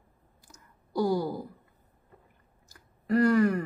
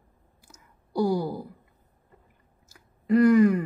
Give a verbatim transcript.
오, 음.